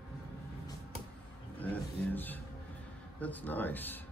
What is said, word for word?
That is, that's nice.